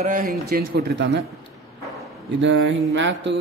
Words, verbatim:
ಹಿಂಗೆ ಚೇಂಜ್ ಕೊಟ್ಟಿರ್ತಾನೆ. ಇದು ಹಿಂಗೆ ಮ್ಯಾಗ್ ತೆಗೆದು